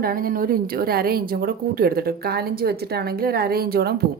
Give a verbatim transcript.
അതുകൊണ്ടാണ് ഞാൻ ഒരു ഇഞ്ച് ഒരു അര ഇഞ്ചും കൂടെ കൂട്ടിയെടുത്തിട്ട് കാലിഞ്ച് വെച്ചിട്ടാണെങ്കിൽ ഒരു അര ഇഞ്ചോളം പോവും.